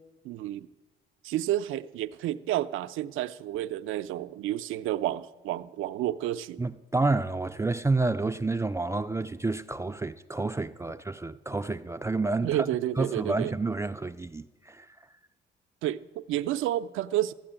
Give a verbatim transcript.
嗯，其实还也可以吊打现在所谓的那种流行的网网网络歌曲那嘛。当然了，我觉得现在流行的这种网络歌曲就是口水口水歌，就是口水歌，它根本它对对对歌词对对对对完全没有任何意义。对，也不是说他歌词